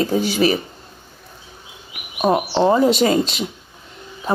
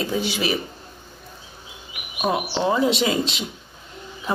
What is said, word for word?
Pra eles verem. Ó, olha, gente.